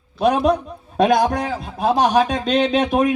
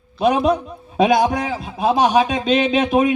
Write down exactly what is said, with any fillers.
બરાબર, એટલે આપણે આમાં હાટે બે બે તોડી